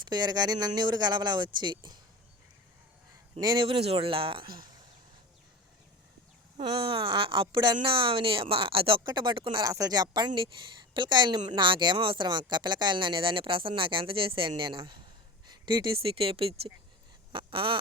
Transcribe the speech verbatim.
పోయారు కానీ నన్ను ఎవరు కలవలా వచ్చి, నేను ఎవరిని చూడలా. అప్పుడన్నా ఆమెని అదొక్కటే పట్టుకున్నారు. అసలు చెప్పండి, పిల్లకాయలని నాకేం అవసరం అక్క, పిల్లకాయలని అనేదాన్ని ప్రసన్న నాకు ఎంత చేసాను నేను టీటీసీకి వేయించి